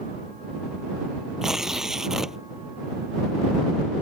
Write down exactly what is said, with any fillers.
(no speech)